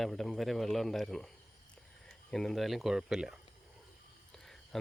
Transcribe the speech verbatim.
അവിടം വരെ വെള്ളം ഉണ്ടായിരുന്നു. ഇന്നെന്തായാലും കുഴപ്പമില്ല.